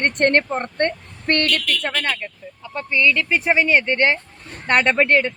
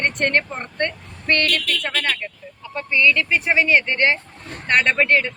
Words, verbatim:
തിരിച്ചതിന് പുറത്ത് പീഡിപ്പിച്ചവനകത്ത്. അപ്പൊ പീഡിപ്പിച്ചവനെതിരെ നടപടി എടുത്ത്